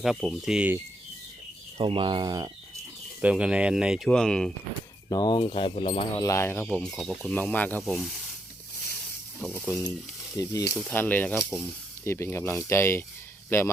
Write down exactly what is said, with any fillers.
ครับผมที่เข้ามาเติมคะแนนในช่วงน้องขายผลไม้ออนไลน์นะครับผมขอบพระคุณมากๆครับผมขอบพระคุณพี่ๆทุกท่านเลยนะครับผมที่เป็นกำลังใจและ